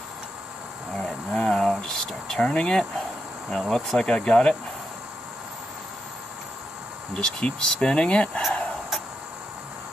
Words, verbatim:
Alright, now I'll just start turning it. Now it looks like I got it. And just keep spinning it.